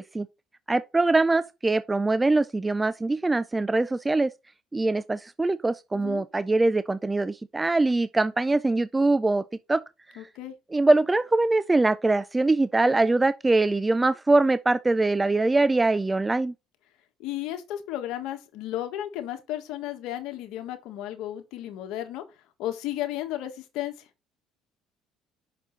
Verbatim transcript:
Sí, hay programas que promueven los idiomas indígenas en redes sociales y en espacios públicos, Ujú, como talleres de contenido digital y campañas en YouTube o TikTok. ok. Involucrar jóvenes en la creación digital ayuda a que el idioma forme parte de la vida diaria y online. ¿Y estos programas logran que más personas vean el idioma como algo útil y moderno o sigue habiendo resistencia?